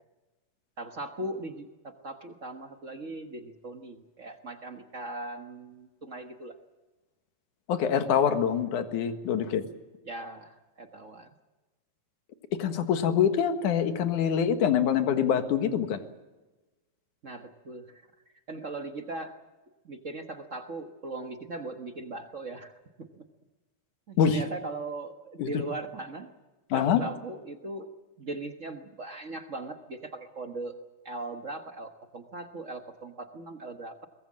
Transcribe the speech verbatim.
Sapu-sapu di sapu-sapu sama satu lagi Denis Tony, kayak semacam ikan sungai gitulah. Oke, air tawar dong berarti Dodecade. Ya, air tawar. Ikan sapu-sapu itu yang kayak ikan lele itu yang nempel-nempel di batu gitu bukan? Nah, betul. Kan kalau di kita mikirnya sapu-sapu peluang bisnisnya buat bikin bakso ya. Ternyata kalau di luar sana sapu-sapu itu jenisnya banyak banget, biasanya pakai kode L berapa, L nol satu, L nol empat enam, L berapa.